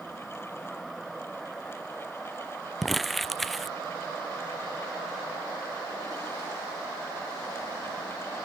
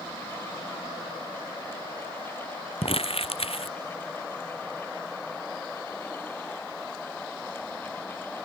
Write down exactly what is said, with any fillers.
(no speech)